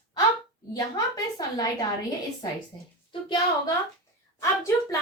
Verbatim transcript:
अब यहाँ पे सनलाइट आ रही है इस साइड से, तो क्या होगा, अब जो